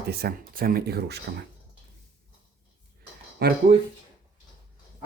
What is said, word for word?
цими ігрушками. Маркусь?